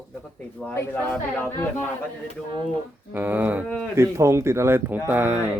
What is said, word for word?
แล้วก็ติดไว้เวลาเวลาเพื่อนมาก็จะได้ดูเออติดธงติดอะไรของตา